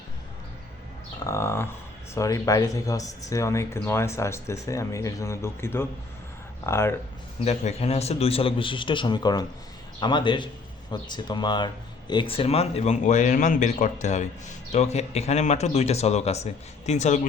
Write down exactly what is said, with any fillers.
Sorry, বাইরে থেকে হচ্ছে অনেক নয়েজ আসতেছে, আমি এর জন্য দুঃখিত। আর দেখো এখানে আছে দুই চলক বিশিষ্ট সমীকরণ। আমাদের হচ্ছে তোমার এক্সের মান এবং ওয়াই এর মান বের করতে হবে। তো এখানে মাত্র দুইটা চলক আছে, তিন চলক